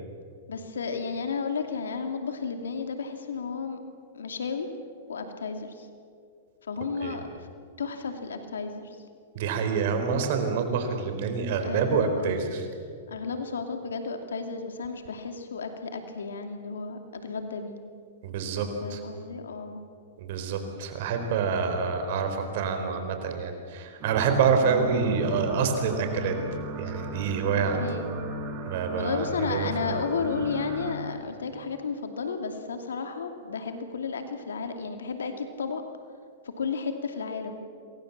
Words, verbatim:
بس يعني انا اقول لك، يعني انا المطبخ اللبناني ده بحس ان هو مشاوي وابيتايزرز، فهم اوكي. تحفة في الابيتايزرز. دي حقيقة، هم اصلا المطبخ اللبناني اغلبه ابيتايزرز. اغلبه سلطات بجد وابيتايزرز، بس انا مش بحسه اكل اكل يعني اللي هو اتغدى بيه. فاهم بالظبط. قصدي؟ اه. بالظبط، احب اعرف اكتر عنه عامة يعني. انا بحب اعرف قوي اصل الاكلات، يعني دي هواية عندي. والله ب- والله بص، انا بتجنني انا فيها. اوفرول يعني قلت لك الحاجات المفضله، بس أنا بصراحه بحب كل الاكل في العالم، يعني بحب اكيد طبق في كل حته في العالم.